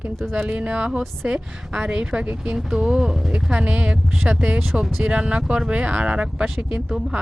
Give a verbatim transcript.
কিন্তু জ্বালিয়ে নেওয়া হচ্ছে। আর এই ফাঁকে কিন্তু এখানে একসাথে সবজি রান্না করবে আর আরেক পাশে কিন্তু